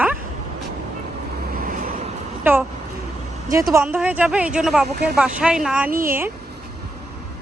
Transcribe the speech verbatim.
তো যেহেতু বন্ধ হয়ে যাবে এই জন্য বাবুকে বাসায় না নিয়ে